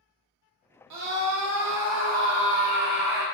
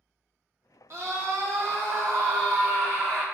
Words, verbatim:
(no speech)